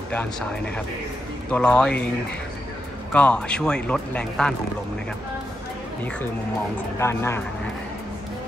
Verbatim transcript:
ด้านซ้ายนะครับตัวล้อเองก็ช่วยลดแรงต้านของลมนะครับนี่คือมุมมองของด้านหน้านะ